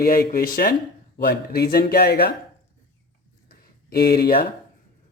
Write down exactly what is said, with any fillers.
Area equation one. Reason क्या आएगा, area